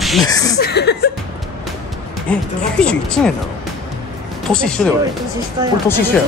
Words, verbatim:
え、いくつやなの？年一緒だよね。俺年一緒や。